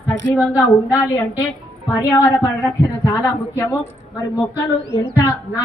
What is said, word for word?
సజీవంగా ఉండాలి అంటే పర్యావరణ పరిరక్షణ చాలా ముఖ్యము. మరి మొక్కలు ఎంత